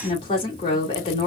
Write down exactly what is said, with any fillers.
in a pleasant grove at the north